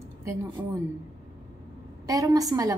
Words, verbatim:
Ganoon. Pero mas malamang